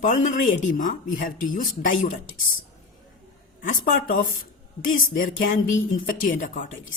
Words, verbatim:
pulmonary edema, we have to use diuretics. As part of this, there can be infective endocarditis.